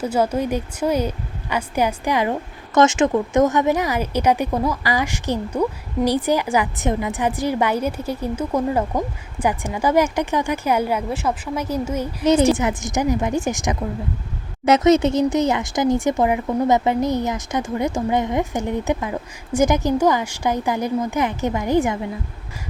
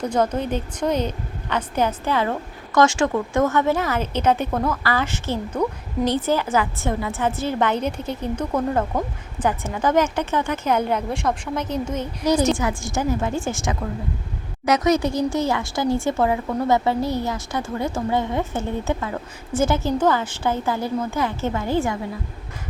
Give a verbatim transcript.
তো যতই দেখছো আস্তে আস্তে আরও কষ্ট করতেও হবে না। আর এটাতে কোনো আঁশ কিন্তু নিচে যাচ্ছেও না, ঝাঁঝরির বাইরে থেকে কিন্তু কোনো রকম যাচ্ছে না। তবে একটা কথা খেয়াল রাখবে, সবসময় কিন্তু এই এই ঝাঁঝরিটা নেবারই চেষ্টা করবে। দেখো এতে কিন্তু এই আঁশটা নিচে পড়ার কোনো ব্যাপার নেই, এই আঁশটা ধরে তোমরা এভাবে ফেলে দিতে পারো, যেটা কিন্তু আঁশটা এই তালের মধ্যে একেবারেই যাবে না।